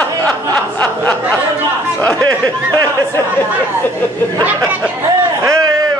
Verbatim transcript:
Hey!